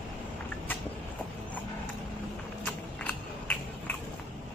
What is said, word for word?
(no speech)